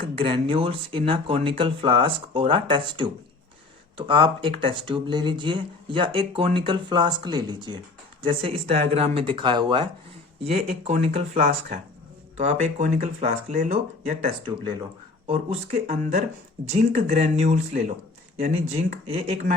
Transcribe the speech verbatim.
Granules in a conical flask और a test tube. तो आप एक टेस्ट ट्यूब ले लीजिए या एक कॉनिकल फ्लास्क ले लीजिए। जैसे इस डायग्राम में दिखाया हुआ है, ये एक कॉनिकल फ्लास्क है, तो आप एक कॉनिकल फ्लास्क ले लो या टेस्ट ट्यूब ले लो और उसके अंदर जिंक ग्रेन्यूल्स ले लो। यानी जिंक, ये एक